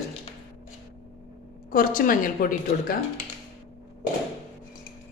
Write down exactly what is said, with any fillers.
കുറച്ച് മഞ്ഞൾപ്പൊടി ഇട്ട് കൊടുക്കാം.